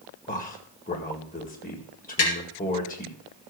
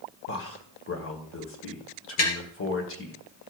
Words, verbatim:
"Bah!" growled Bill's beak between the four teeth.